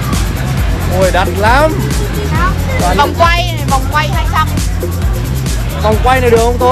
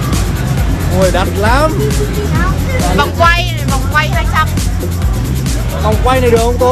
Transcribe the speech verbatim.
Ôi đắt lắm. Vòng quay, vòng quay hai trăm. Vòng quay này được không cô?